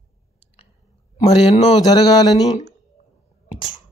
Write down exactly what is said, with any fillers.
మరి ఎన్నో జరగాలని